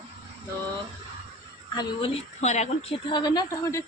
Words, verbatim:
তো আমি বলি তোমার এখন খেতে হবে না, টমেটো